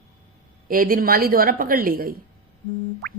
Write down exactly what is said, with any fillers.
एक दिन माली द्वारा पकड़ ली गई।